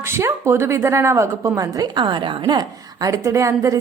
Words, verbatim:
ഭക്ഷ്യ പൊതുവിതരണ വകുപ്പ് മന്ത്രി ആരാണ്? അടുത്തിടെ അന്തരിച്ച